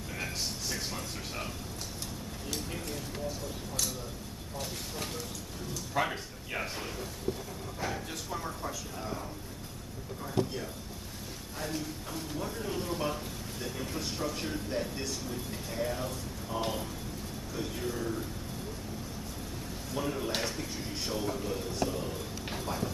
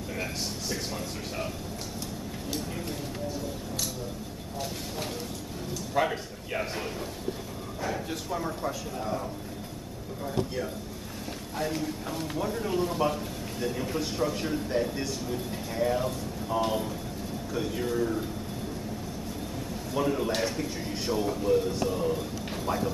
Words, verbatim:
the next six months or so. Do you think Inform was one of the policy progress? Progress, yeah, absolutely. Just one more question. Um, Go ahead. Yeah. I'm, I'm wondering a little about the infrastructure that this would have, because um, you're, one of the last pictures you showed was uh, like a